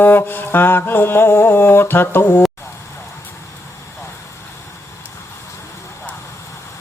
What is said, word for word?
อานุโมทตุ